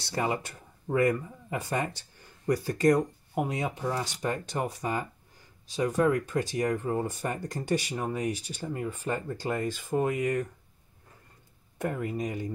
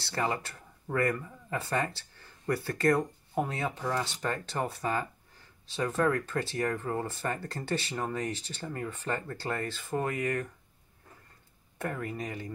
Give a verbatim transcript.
scalloped rim effect with the gilt on the upper aspect of that. So very pretty overall effect. The condition on these, just let me reflect the glaze for you, very nearly